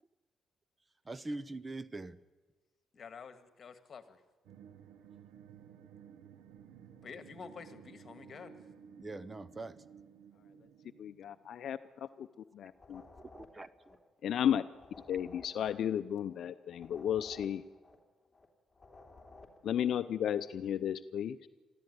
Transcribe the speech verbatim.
I see what you did there. Yeah, that was that was clever. But yeah, if you want to play some beats, homie, go ahead. Yeah, no, facts. All right, let's see what we got. I have a couple boom bap tunes, and I'm a baby, so I do the boom bap thing, but we'll see. Let me know if you guys can hear this, please.